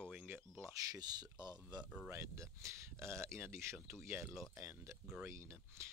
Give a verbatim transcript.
showing blushes of red uh, in addition to yellow and green.